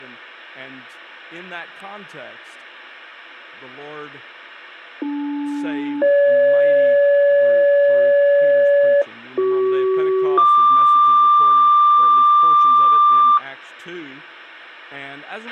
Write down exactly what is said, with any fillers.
And, and in that context, the Lord saved a mighty group through Peter's preaching. You remember on the day of Pentecost, his message is recorded, or at least portions of it, in Acts two. And as a